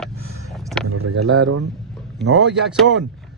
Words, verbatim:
Este me lo regalaron. ¡No, Jackson!